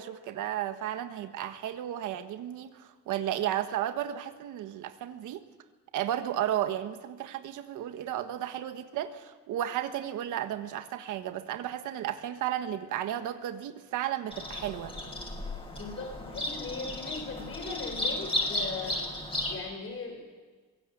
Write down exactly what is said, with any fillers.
اشوف كده فعلا هيبقى حلو وهيعجبني ولا ايه. يعني اصل اوقات برضو بحس ان الافلام دي آه، برضو اراء. يعني مثلا ممكن حد يشوفه يقول ايه ده، الله ده حلو جدا، وحد تاني يقول لا ده مش احسن حاجه. بس انا بحس ان الافلام فعلا اللي بيبقى عليها ضجه دي فعلا بتبقى حلوه. بالظبط، تحس ان هي في نسبه كبيره للناس، آه، يعني ايه،